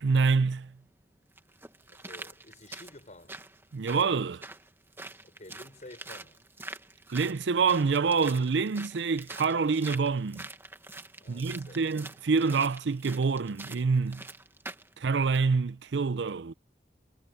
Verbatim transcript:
Nein. Ist sie Ski gefahren? Jawohl. Okay, Lindsay von. Lindsay von, jawohl. Lindsay Caroline von. neunzehnhundertvierundachtzig geboren in Caroline Kildow.